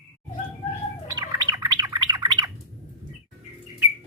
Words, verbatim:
(no speech)